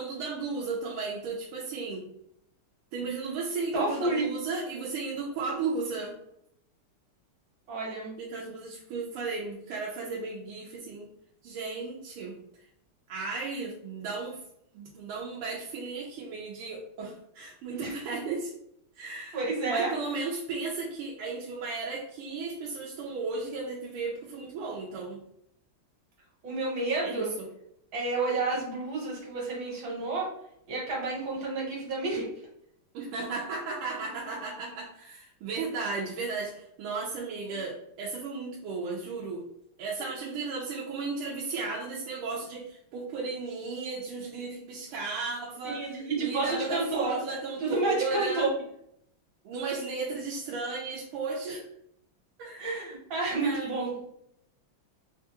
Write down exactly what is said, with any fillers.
da blusa também. Então, tipo assim, tô imaginando você comprando a blusa e você indo com a blusa. Olha, Aquelas blusas, tipo, que eu falei, o cara fazer bem gif, assim, gente, ai, dá um, dá um bad feeling aqui, meio de muita bad. pois Mas é. pelo menos pensa que a gente viu uma era que as pessoas estão hoje querendo viver porque foi muito bom. Então, O meu é medo isso. é olhar as blusas que você mencionou e acabar encontrando a GIF da menina. Verdade, verdade. Nossa, amiga, essa foi muito boa, juro. Essa eu achei muito engraçada. Você viu como a gente era viciada desse negócio de purpurininha, de uns glitter que piscava, Sim, e de, e de e foto de da, da foto cantor. da Tudo mais de cantora, cantor. numas letras estranhas, poxa. Ai, muito bom.